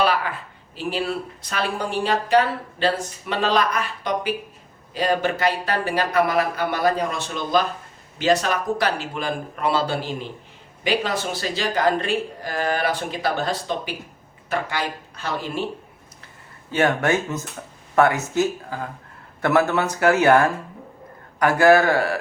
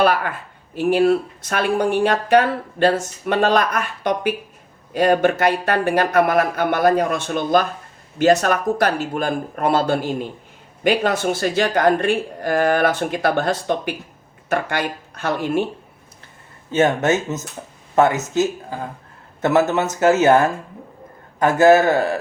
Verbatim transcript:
menelaah, ingin saling mengingatkan dan menelaah topik e, berkaitan dengan amalan-amalan yang Rasulullah biasa lakukan di bulan Ramadan ini. Baik, langsung saja Kak Andri, e, langsung kita bahas topik terkait hal ini. Ya, baik Pak Rizky, teman-teman sekalian, agar